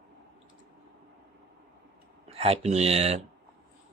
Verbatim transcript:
Happy New Year.